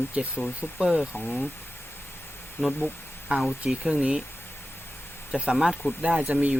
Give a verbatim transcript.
เจ็ดสิบ Super ของโน้ตบุ๊ก อาร์ โอ จี เครื่องนี้จะสามารถขุดได้จะมีอยู่